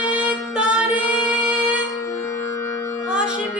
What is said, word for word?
তারে হাসবে